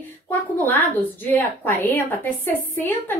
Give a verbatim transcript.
com acumulados de quarenta até sessenta